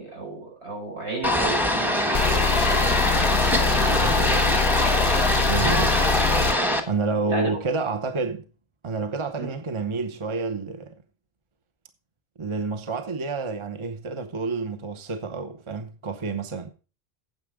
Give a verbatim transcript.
أو أو عيب. انا لو يعني كده اعتقد انا لو كده اعتقد ممكن اميل شويه ل- للمشروعات اللي هي يعني ايه تقدر تقول متوسطه، او فاهم، كافيه مثلا.